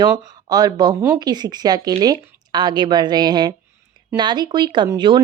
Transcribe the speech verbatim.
और बहुओं की शिक्षा के लिए आगे बढ़ रहे हैं। नारी कोई कमज़ोर